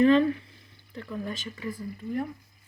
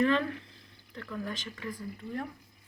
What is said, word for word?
Tak one się prezentują.